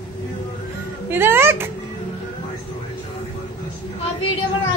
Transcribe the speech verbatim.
इधर देख, आप वीडियो बना